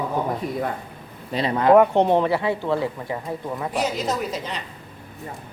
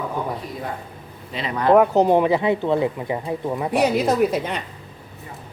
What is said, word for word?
โคโมขี่ดีกว่าไหนๆมาเพราะว่าโคโมมันจะให้ตัวเหล็กมันจะให้ตัวมากกว่าพี่อันนี้สวิตช์เสร็จยังไง